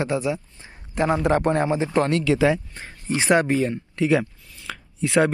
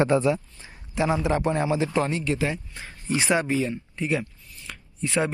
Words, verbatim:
खताचा. त्यानंतर आपण यामध्ये टॉनिक घेत आहे इसाबियन. ठीक आहे, इसाबि